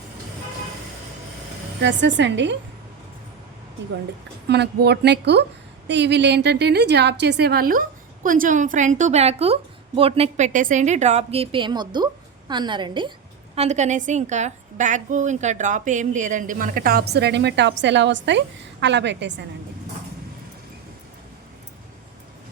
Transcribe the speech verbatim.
Dresses అండి, ఇదిగోండి మనకు బోట్ నెక్. వీళ్ళు ఏంటంటే అండి జాబ్ చేసేవాళ్ళు కొంచెం ఫ్రంట్ బ్యాక్ బోట్ నెక్ పెట్టేసేయండి, డ్రాప్ గీప్ ఏమొద్దు అన్నారండి. అందుకనేసి ఇంకా బ్యాగ్ ఇంకా డ్రాప్ ఏం లేదండి, మనకి టాప్స్ రెడీమేడ్ టాప్స్ ఎలా వస్తాయి అలా పెట్టేశానండి.